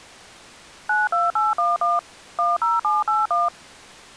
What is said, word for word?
(no speech)